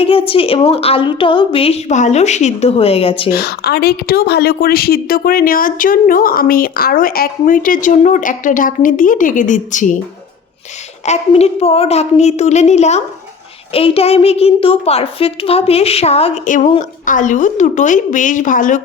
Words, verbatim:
গেছে এবং আলুটাও বেশ ভালো সিদ্ধ হয়ে গেছে। আর একটু ভালো করে সিদ্ধ করে নেওয়ার জন্য আমি আরও এক মিনিটের জন্য একটা ঢাকনি দিয়ে ঢেকে দিচ্ছি। এক মিনিট পর ঢাকনি তুলে নিলাম। এই টাইমে কিন্তু পারফেক্টভাবে শাক এবং আলু দুটোই বেশ ভালো